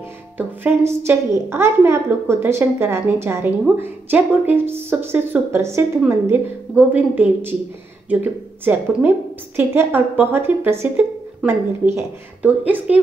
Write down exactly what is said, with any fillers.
तो फ्रेंड्स चलिए आज मैं आप लोग को दर्शन कराने जा रही हूँ जयपुर के सबसे सुप्रसिद्ध मंदिर गोविंद देव जी, जो कि जयपुर में स्थित है और बहुत ही प्रसिद्ध मंदिर भी है। तो इसके